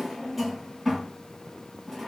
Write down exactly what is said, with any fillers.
(no speech)